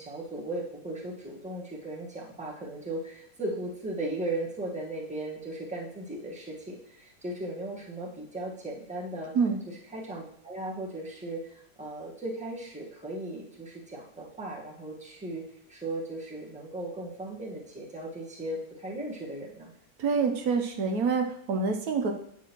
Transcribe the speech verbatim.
小组，我也不会说主动去跟人讲话，可能就自顾自的一个人坐在那边，就是干自己的事情。就是有没有什么比较简单的，嗯，就是开场白呀，或者是呃最开始可以就是讲的话，然后去说，就是能够更方便的结交这些不太认识的人呢？对，确实，因为我们的性格